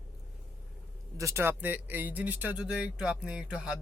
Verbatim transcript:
just আপনি এই জিনিসটা যদি একটু আপনি একটু হাত